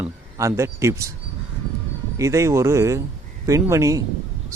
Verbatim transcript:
அந்த டிப்ஸ். இதை ஒரு பெண்மணி